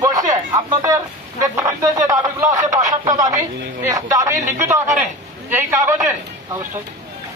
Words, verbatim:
বসে আপনাদের নেতৃত্বের যে দাবিগুলো আছে, বাষট্টি দাবি, এই দাবি লিখিত আকারে এই কাগজে